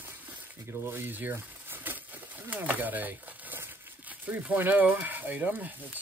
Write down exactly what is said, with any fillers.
make it a little easier. And then we got a three point oh item that's